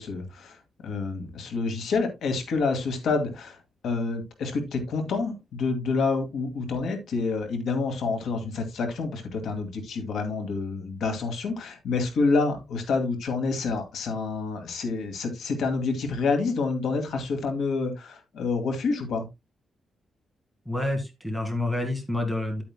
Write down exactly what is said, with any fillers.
ce, heu, ce logiciel. Est-ce que là, à ce stade, heu, est-ce que tu es content de de là où où tu en es? Tu es, heu, évidemment sans rentrer dans une satisfaction parce que toi tu as un objectif vraiment de d'ascension, mais est-ce que là, au stade où tu en es, c'est un c'est un c'est c'est c'était un objectif réaliste d'en d'en être à ce fameux, heu, refuge ou pas? Ouais, c'était largement réaliste. Moi, de